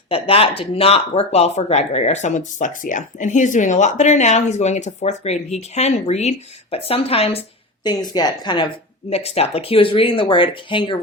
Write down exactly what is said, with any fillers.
that that did not work well for Gregory, our son with dyslexia. And he's doing a lot better now. He's going into fourth grade and he can read, but sometimes things get kind of mixed up. Like he was reading the word kangaroo